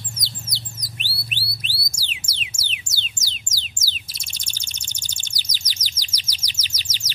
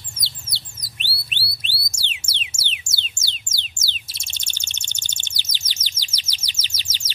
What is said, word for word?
(no speech)